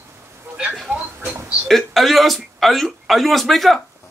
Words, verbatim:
Are you on, are you, are you on speaker?